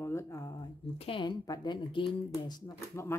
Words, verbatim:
Uh, you can, but then again, there's not, not much